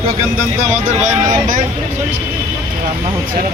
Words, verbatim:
কেন দেন তো আমাদের ভাই মিলন ভাই রান্না হচ্ছে।